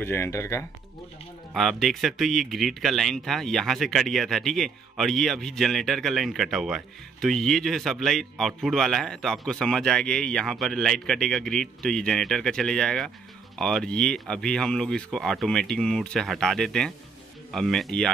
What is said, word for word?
Generator का आप देख सकते हो, ये ग्रिड का लाइन था, यहाँ से कट गया था, ठीक है, और ये अभी जनरेटर का लाइन कटा हुआ है। तो ये जो है सप्लाई आउटपुट वाला है, तो आपको समझ आ गया, यहाँ पर लाइट कटेगा ग्रिड तो ये जनरेटर का चले जाएगा। और ये अभी हम लोग इसको ऑटोमेटिक मोड से हटा देते हैं। अब मैं ये